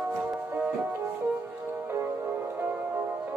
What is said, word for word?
(no speech)